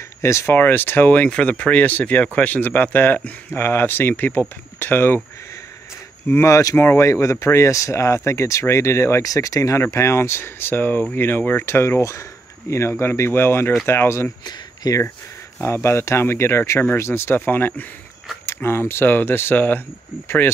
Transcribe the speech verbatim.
As far as towing for the Prius, if you have questions about that, uh, I've seen people tow much more weight with a Prius. I think it's rated at like sixteen hundred pounds. So, you know, we're total, you know, going to be well under a thousand here uh, by the time we get our trimmers and stuff on it. Um, so this uh, Prius